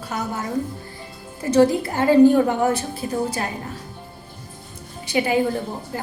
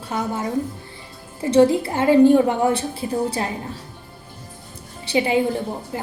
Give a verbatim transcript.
খাওয়া বারণ। তো যদি আর এমনি ওর বাবা ওইসব খেতেও চায় না, সেটাই হলো